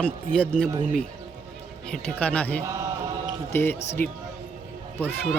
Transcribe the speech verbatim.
यज्ञभूमी हे ठिकाण आहे. इथे श्री परशुराम